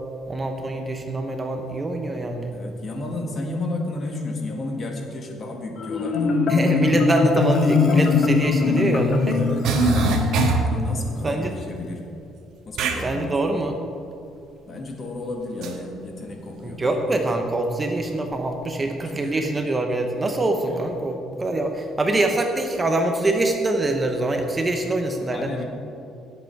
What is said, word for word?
on altı on yedi yaşından bu eleman iyi oynuyor yani. Evet, Yamal'ın, sen Yamal hakkında ne düşünüyorsun? Yamal'ın gerçek yaşı daha büyük diyorlar. Millet, ben de tam onu diyecektim. Millet yüz elli yaşında diyor ya. Nasıl Sence, Nasıl sence doğru mu? Bence doğru olabilir yani. Yetenek kokuyor. Yok be kanka, otuz yedi yaşında falan, altmış kırk elli yaşında diyorlar millet. Nasıl olsun kanka o? Bu kadar ya. Ha bir de yasak değil ki, adam otuz yedi yaşında da dediler o zaman. otuz yedi yaşında oynasın derler.